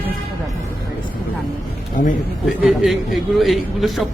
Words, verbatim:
আমি এগুলো এইগুলো সব